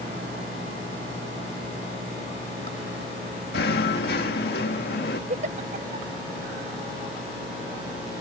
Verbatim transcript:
(no speech)